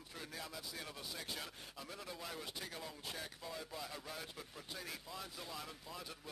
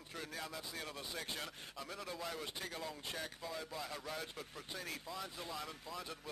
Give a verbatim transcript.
through now, and that's the end of the section. A minute away was Tig Along Chack, followed by Her Roads, but Frattini finds the line and finds it well.